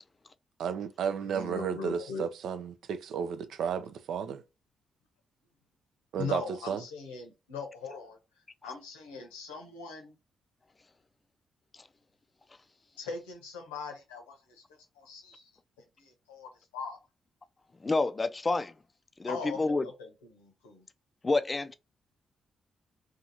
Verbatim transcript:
I've I've never heard that a stepson takes over the tribe of the father. Or adopted no, son. I'm saying no. Hold on. I'm saying someone taking somebody that wasn't his physical seed and being called his father. No, that's fine. There are oh, people okay, who would. Okay, cool, cool. What and